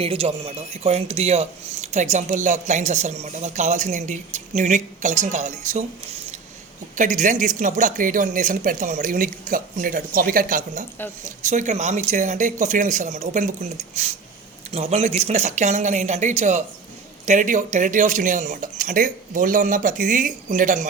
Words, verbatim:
ఏడు జాబ్ అనమాట. According to the for example clients వస్తారనమాట, వాళ్ళకి కావాల్సింది ఏంటి, యూనిక్ కలెక్షన్ కావాలి. సో ఒక్కటి డిజైన్ తీసుకున్నప్పుడు ఆ క్రియేటివ్ అనేసి అని పెడతాం అనమాట, యూనిక్గా ఉండేటట్టు, కాపీ క్యాట్ కాకుండా. సో ఇక్కడ మ్యామ్ ఇచ్చేది అంటే ఎక్కువ ఫ్రీడమ్ ఇస్తారనమాట, ఓపెన్ బుక్ ఉంటుంది. నార్మల్ మీరు తీసుకుంటే సఖ్యానంగానే ఏంటంటే its territory territory of union అనమాట, అంటే వరల్డ్లో ఉన్న ప్రతిదీ ఉండేటన్నమాట.